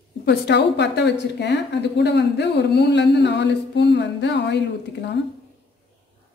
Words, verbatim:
இப்போ ஸ்டவ் பற்ற வச்சுருக்கேன். அது கூட வந்து ஒரு மூணுலேருந்து நாலு ஸ்பூன் வந்து ஆயில் ஊற்றிக்கலாம்.